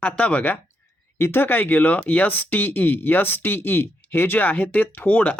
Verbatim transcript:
आता बघा इथं काय केलं, S T E S T E हे जे आहे ते थोड